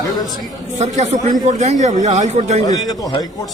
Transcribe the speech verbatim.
Sir क्या supreme court जाएंगे अब या हाई कोर्ट जाएंगे? ये तो हाई कोर्ट